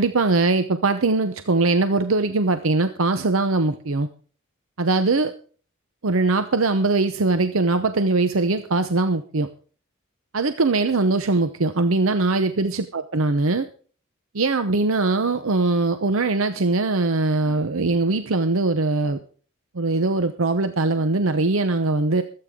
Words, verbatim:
கண்டிப்பாங்க. இப்ப பார்த்தீங்கன்னு வச்சுக்கோங்களேன், என்ன பொறுத்தவரைக்கும் பார்த்தீங்கன்னா, காசு தாங்க முக்கியம். அதாவது ஒரு நாற்பது, ஐம்பது வயசு வரைக்கும், நாற்பத்தி ஐந்து வயசு வரைக்கும் காசு தான் முக்கியம். அதுக்கு மேல சந்தோஷம் முக்கியம். அப்படின்னு தான் நான் இத பிரிச்சு பார்ப்பேன் நானு. ஏன் அப்படின்னா, அ ஒரு நாள் என்னாச்சுங்க, எங்க வீட்ல வந்து ஒரு ஒரு ஏதோ ஒரு ப்ராப்ளத்தால வந்து நெறைய நாங்க வந்து